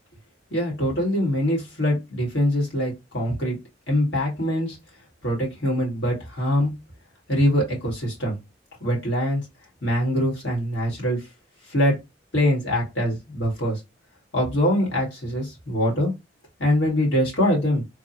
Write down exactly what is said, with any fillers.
Yeah, totally. Many flood defenses like concrete embankments protect human but harm river ecosystem. Wetlands, mangroves, and natural flood plains act as buffers, absorbing excess water, and when we destroy them,